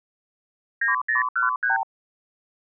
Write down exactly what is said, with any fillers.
(no speech)